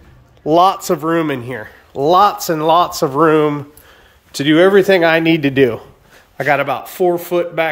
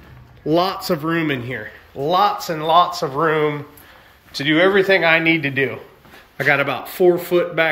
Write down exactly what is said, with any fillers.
Lots of room in here. Lots and lots of room to do everything I need to do. I got about four foot back